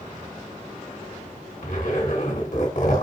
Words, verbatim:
(no speech)